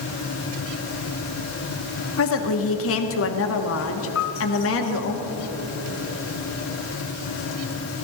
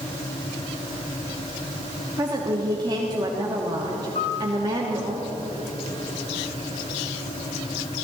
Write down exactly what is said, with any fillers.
Presently he came to another lodge, and the man who